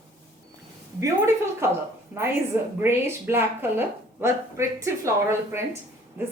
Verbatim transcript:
Beautiful color, nice grayish black color with pretty floral print.